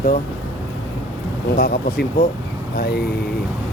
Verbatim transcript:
Ito, ang kakapusin po ay